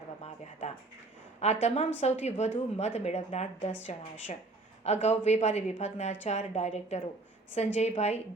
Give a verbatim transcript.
કરવામાં આવ્યા હતા. આ તમામ સૌથી વધુ મત મેળવનાર દસ જણા છે. અગાઉ વેપારી વિભાગના ચાર ડાયરેક્ટરો સંજયભાઈ